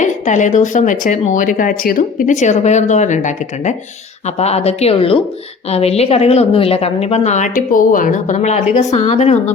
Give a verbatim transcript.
തലേദിവസം വെച്ച് മോര് കാച്ചിയതും പിന്നെ ചെറുപയർ തോരൻ ഉണ്ടാക്കിയിട്ടുണ്ട്. അപ്പോൾ അതൊക്കെ ഉള്ളൂ, വലിയ കറികളൊന്നുമില്ല. കാരണം ഇപ്പം നാട്ടിൽ പോവുകയാണ്. അപ്പോൾ നമ്മൾ അധിക സാധനമൊന്നും